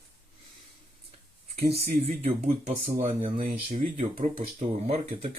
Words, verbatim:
В кінці відео буде посилання на інші відео про поштові марки та